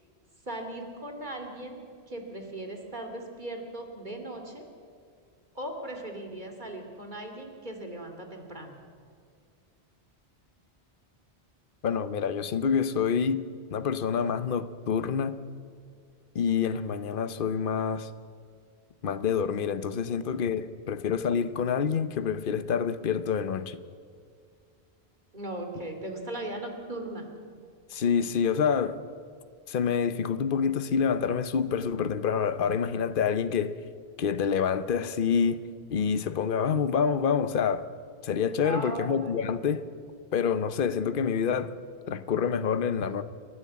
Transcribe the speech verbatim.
salir con alguien que prefiere estar despierto de noche o preferirías salir con alguien que se levanta temprano. Bueno, mira, yo siento que soy una persona más nocturna y en las mañanas soy más, más de dormir. Entonces siento que prefiero salir con alguien que prefiere estar despierto de noche. No, ok, ¿te gusta la vida nocturna? Sí, sí, o sea, se me dificulta un poquito así levantarme súper, súper temprano. Ahora imagínate a alguien que, que te levante así y se ponga, vamos, vamos, vamos. O sea, sería chévere porque es Ah, motivante, pero no sé, siento que mi vida transcurre mejor en la noche.